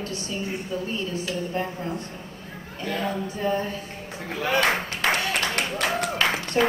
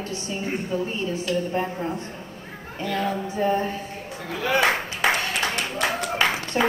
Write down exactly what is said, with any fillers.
to sing the lead instead of the background. And uh,